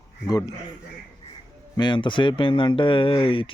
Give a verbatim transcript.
Good. మేము ఎంతసేపు ఏంటంటే